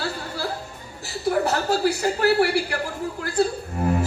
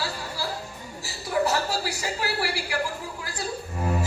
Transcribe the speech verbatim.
তোমাৰ ভাল পোৱা বিশ্বাস কৰি মই বিজ্ঞাপনবোৰ কৰিছিলো